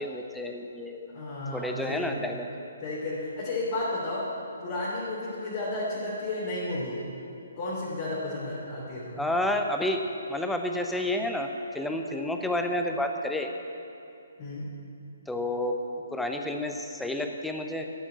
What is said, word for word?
देते हैं ये थोड़े हाँ, जो है ना सही डायलॉग। सही कर अच्छा एक बात बताओ, पुरानी मूवी तुम्हें ज्यादा अच्छी लगती है या नई मूवी? कौन सी ज्यादा पसंद आ- आती है तुम्हें? हाँ अभी मतलब अभी जैसे ये है ना फिल्म फिल्मों के बारे में अगर बात करें हम्म। तो पुरानी फिल्में सही लगती है मुझे।